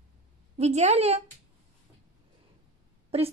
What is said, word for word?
В идеале